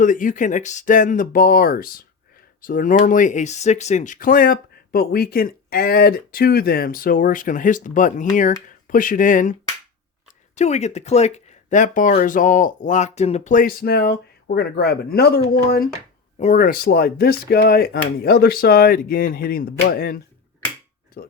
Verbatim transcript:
so that you can extend the bars. So they're normally a six inch clamp, but we can add to them. So we're just going to hit the button here, push it in till we get the click. That bar is all locked into place now. We're going to grab another one, and we're going to slide this guy on the other side. Again, hitting the button till